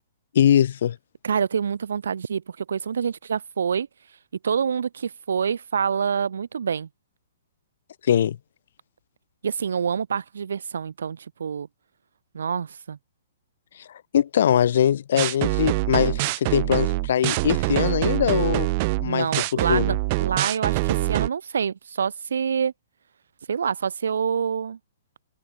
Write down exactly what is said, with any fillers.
Isso. Cara, eu tenho muita vontade de ir, porque eu conheço muita gente que já foi, e todo mundo que foi fala muito bem. Sim. E assim, eu amo parque de diversão, então, tipo, nossa. Então, a gente, a gente, mas você tem planos pra ir esse ano ainda ou mais pro Não, lá, futuro? não- lá eu acho que esse ano eu não sei. Só se, sei lá, só se eu